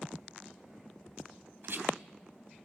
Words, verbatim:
(no speech)